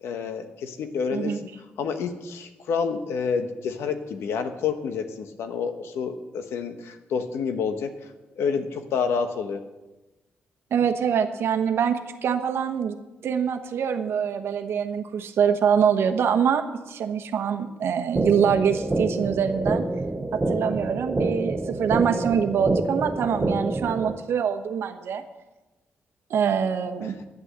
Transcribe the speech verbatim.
Eee, kesinlikle Hı hı. öğrenirsin ama ilk kural, eee, cesaret gibi. Yani korkmayacaksın sudan. O su senin dostun gibi olacak. Öyle çok daha rahat oluyor. Evet, evet. Yani ben küçükken falan gittiğimi hatırlıyorum, böyle belediyenin kursları falan oluyordu ama hiç hani şu an e, yıllar geçtiği için üzerinden hatırlamıyorum. Bir sıfırdan başlama gibi olacak ama tamam, yani şu an motive oldum bence. Ee,